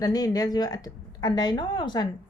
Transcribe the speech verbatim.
ตอนนี้เดี๋ยวสิว่าอันใดเนาะสั่น